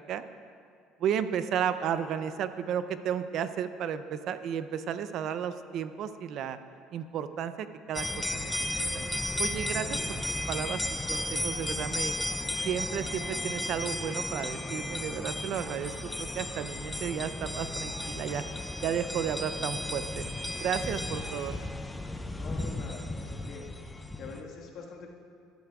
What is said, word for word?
Voy a empezar a a organizar primero qué tengo que hacer para empezar, y empezarles a dar los tiempos y la importancia que cada cosa necesita. Oye, gracias por tus palabras y consejos, de verdad me siempre, siempre tienes algo bueno para decirme, de verdad te lo agradezco, creo que hasta mi mente ya está más tranquila, ya ya dejo de hablar tan fuerte. Gracias por todo. No, pues nada, que que a veces es bastante